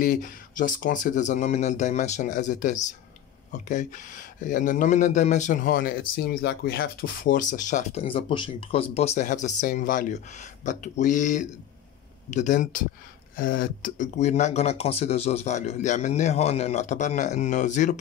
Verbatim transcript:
just consider the nominal dimension as it is. Okay, and the nominal dimension هون it seems like we have to force a shaft in the bushing because both they have the same value, but we didn't uh, we're not gonna consider those values. اللي عملناه هون انه اعتبرنا انه zero